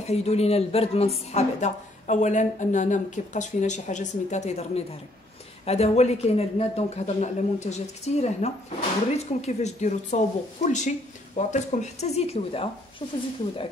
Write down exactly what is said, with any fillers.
حيدوا لينا البرد من الصحه بعدا. اولا اننا ما كيبقاش فينا شي حاجه سميتها تيضرني ظهري، هذا هو اللي كاين البنات. دونك هضرنا على منتجات كثيره هنا، وريتكم كيفاش ديروا تصاوبوا كلشي، وعطيتكم حتى زيت الودعه. شوفوا زيت الودعه